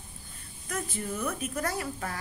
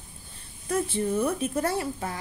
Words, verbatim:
tujuh dikurangi empat.